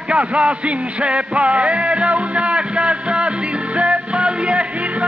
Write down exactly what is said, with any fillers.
Casa sin cepa. Era una casa sin cepa, viejita.